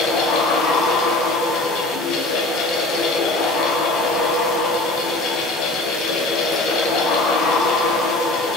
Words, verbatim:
(no speech)